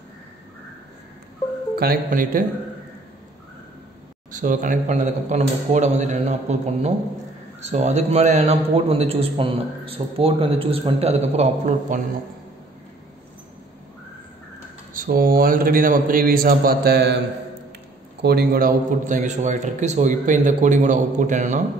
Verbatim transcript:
Connect பண்ணிவிட்டு so connect பண்ணதுக்கப்புறம் நம்ம கோடை வந்து என்னென்னா அப்லோட் பண்ணணும். ஸோ அதுக்கு முன்னாடி என்னென்னா போர்ட் வந்து சூஸ் பண்ணணும். ஸோ போர்ட் வந்து சூஸ் பண்ணிட்டு அதுக்கப்புறம் அப்லோட் பண்ணணும். ஸோ ஆல்ரெடி நம்ம ப்ரீவியஸாக பார்த்த கோடிங்கோட அவுட்புட் தான் இங்கே ஷோ ஆகிட்டு இருக்குது. ஸோ இப்போ இந்த கோடிங்கோட அவுட்புட் என்னென்னா